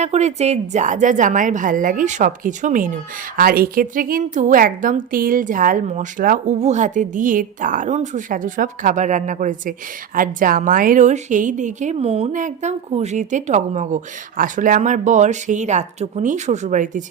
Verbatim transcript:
করেছে যা যা জামাইয়ের ভাল লাগে সব কিছু মেনু। আর এক্ষেত্রে কিন্তু একদম তেল ঝাল মশলা উবু হাতে দিয়ে দারুণ সুস্বাদু সব খাবার রান্না করেছে। আর জামাইয়েরও সেই দেখে মন একদম খুশিতে টগমগ। আসলে আমার বর সেই রাতটুকুনি শ্বশুরবাড়িতে ছিল।